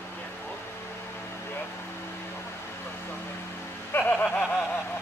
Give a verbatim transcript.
Yeah.